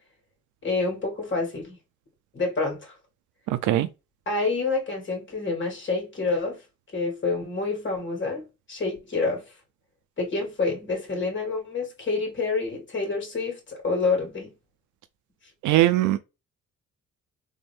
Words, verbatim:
eh, un poco fácil, de pronto. Ok, Hay una canción que se llama Shake It Off, que fue muy famosa. Shake It Off. ¿De quién fue? ¿De Selena Gómez, Katy Perry, Taylor Swift o Lorde? em,